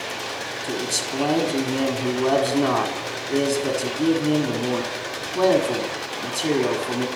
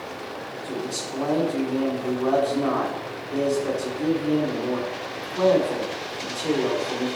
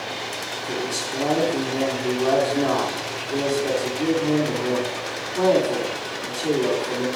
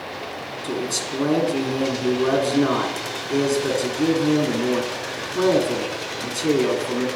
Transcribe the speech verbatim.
To explain to him who loves not is but to give him the more plentiful material from